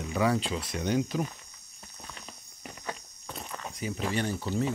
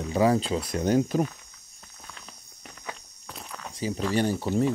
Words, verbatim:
el rancho hacia adentro. Siempre vienen conmigo.